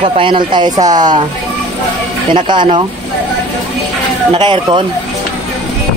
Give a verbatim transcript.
Kapahinal tayo sa pinaka ano, naka aircon.